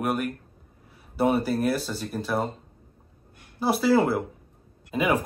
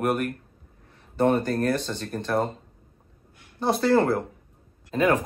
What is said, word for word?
wheelie. The only thing is, as you can tell, no steering wheel. And then of